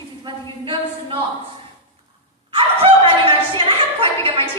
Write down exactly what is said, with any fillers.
Whether you notice or not. I'm a poor belly man, and I have quite big at my teeth.